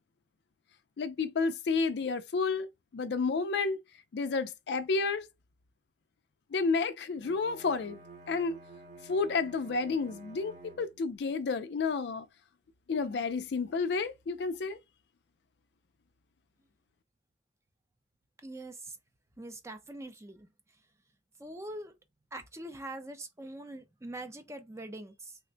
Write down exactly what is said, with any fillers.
Like people say they are full, but the moment desserts appears, they make room for it. And food at the weddings bring people together in a in a very simple way, you can say. Yes, yes, definitely. Food actually has its own magic at weddings.